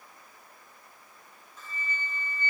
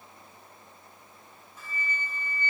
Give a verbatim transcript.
(no speech)